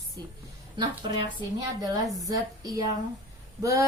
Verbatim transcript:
Nah, periaksi ini adalah zat yang ber